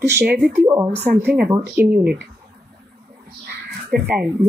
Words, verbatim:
to share with you all something about immunity. The time